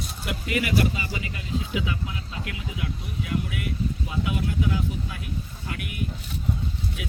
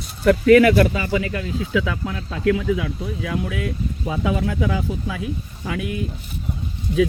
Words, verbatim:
तर ते न करता आपण एका विशिष्ट तापमानात टाकीमध्ये जाळतो, ज्यामुळे वातावरणाचा ऱ्हास होत नाही आणि जे